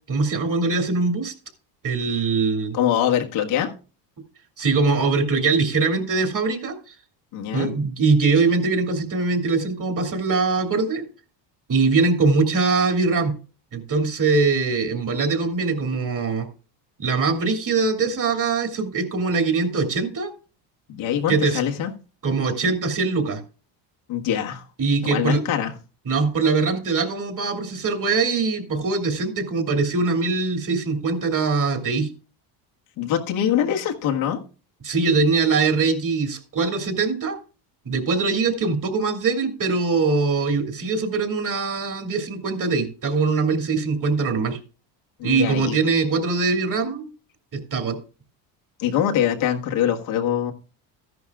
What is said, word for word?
¿Cómo se llama cuando le hacen un boost? El... Como overclockear. Sí, como overclockear ligeramente de fábrica ¿Ya? mm, y que obviamente vienen con sistema de ventilación como pasarla acorde y vienen con mucha VRAM. Entonces, en verdad te conviene como la más brígida de esa saga es, es como la quinientos ochenta ¿Y ahí que cuánto te sale esa? como ochenta cien lucas. Ya. Y que Igual no es por, cara. no, por la VRAM te da como para procesar weá y para juegos decentes como parecía una mil seiscientos cincuenta Ti. Vos teníais una de esas, pues, ¿no? Sí, yo tenía la R X cuatrocientos setenta de cuatro gigas que es un poco más débil, pero sigue superando una diez cincuenta Ti. Está como en una mil seiscientos cincuenta normal. Y Ya, como ¿y, tiene cuatro de VRAM, está bot. ¿y cómo te, te han corrido los juegos?